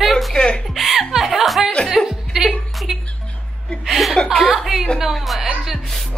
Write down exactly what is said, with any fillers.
Okay. My heart is beating. Okay. Ay, no manches.